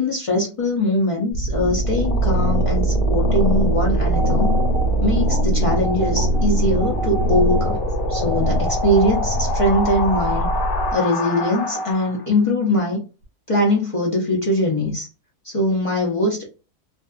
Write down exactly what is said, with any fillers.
In the stressful moments, uh, staying calm and supporting one another makes the challenges easier to overcome. So the experience strengthened my resilience and improved my planning for the future journeys. So my worst